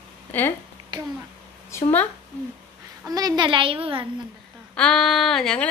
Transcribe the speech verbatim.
ചുമ്മാ ചുമ്മാ അമ്മ ലൈവ് കാണുന്നുണ്ട്. ആ ഞങ്ങൾ